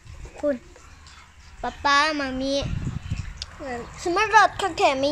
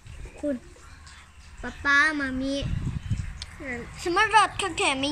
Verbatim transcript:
คุณป้าป้ามามีสมรสข้างแขนมี